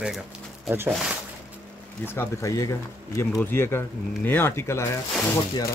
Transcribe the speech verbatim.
अच्छा, इसका आप दिखाइएगा, ये अमरोजिया का नया आर्टिकल आया, बहुत प्यारा।